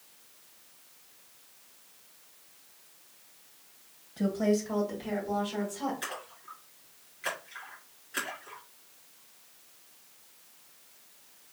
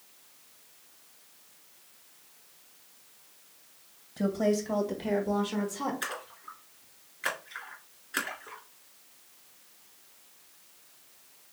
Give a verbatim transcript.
to a place called the Père Blanchard's hut.